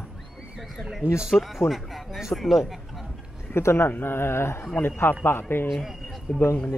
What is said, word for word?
อยู่สุดพุ่นสุดเลยคือตอนนั้นมองในภาพป่าไปไปเบิ้งกัน